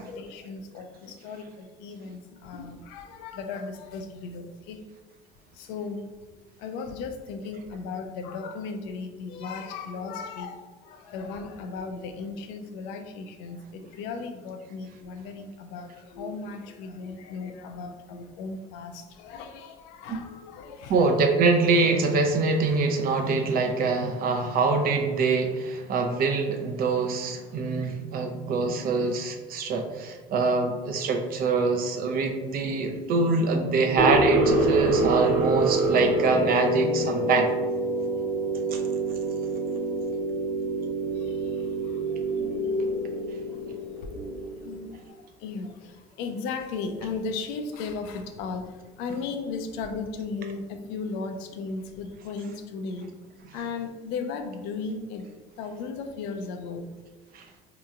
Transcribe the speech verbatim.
adaptations of historical events um, that are discussed below. Okay, so I was just thinking about the documentary we watched last week, the one about the ancient civilizations. It really got me wondering about how much we don't know about our own past. Oh, definitely, it's fascinating. It's not it like uh, uh, how did they uh, build those mm, uh, colossal stru- uh, structures with the tool uh, they had? It feels almost like uh, magic sometimes. Yeah, exactly. And the sheer scale of it all. I mean, we struggle to move a few large stones with cranes today, and they were doing it thousands of years ago.